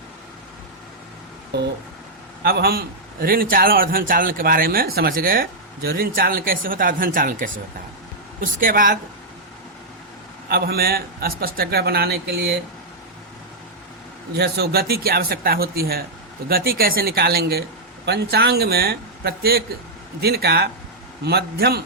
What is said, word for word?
तो अब हम ऋण चालन और धन चालन के बारे में समझ गए। जो ऋण चालन कैसे होता है, धन चालन कैसे होता है। उसके बाद अब हमें स्पष्टग्रह बनाने के लिए जो है सो गति की आवश्यकता होती है। तो गति कैसे निकालेंगे? पंचांग में प्रत्येक दिन का मध्यम